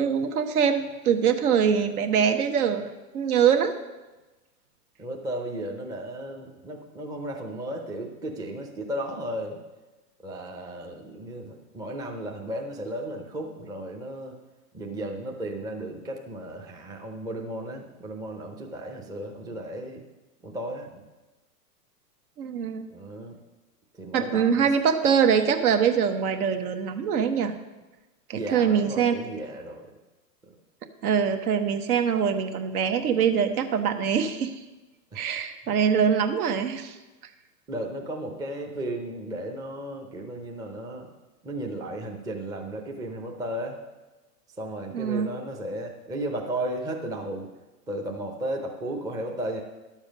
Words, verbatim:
cũng không xem từ cái thời bé bé đến giờ, không nhớ lắm. Harry Potter bây giờ nó đã nó nó không ra phần mới, tiểu cái chuyện nó chỉ tới đó thôi, là như mỗi năm là thằng bé nó sẽ lớn lên khúc, rồi nó dần dần nó tìm ra được cách mà hạ ông Voldemort á. Voldemort là ông chúa tể hồi xưa, ông chúa tể môn tối á. Ừ. Ừ. Thì Thật Harry Potter đấy chắc là bây giờ ngoài đời lớn lắm rồi ấy nhỉ. Cái thời mình xem già rồi. Ờ, thời mình xem là hồi mình còn bé thì bây giờ chắc là bạn ấy bạn ấy lớn lắm rồi. Đợt nó có một cái phim để nó kiểu như là nó nó nhìn lại hành trình làm ra cái phim Harry Potter á, xong rồi cái phim đó nó sẽ nếu như bà coi hết từ đầu từ tập một tới tập cuối của Harry Potter nha,